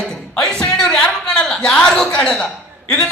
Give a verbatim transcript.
ಐದು ಸೆಕೆಂಡ್ ಇವ್ರು ಯಾರಿಗೂ ಕಾಣಲ್ಲ ಯಾರಿಗೂ ಕಾಣಲ್ಲ. ಇದನ್ನ